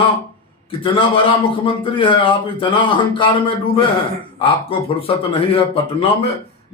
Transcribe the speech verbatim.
कितना बड़ा मुख्यमंत्री है, आप इतना अहंकार में डूबे हैं, आपको फुर्सत नहीं है पटना में